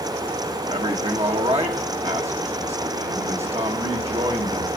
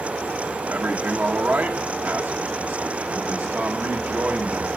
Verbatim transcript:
Everything all right? Asked. This time rejoined them.